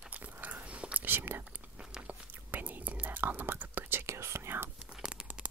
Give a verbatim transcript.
Şimdi beni iyi dinle, anlama kıtlığı çekiyorsun ya.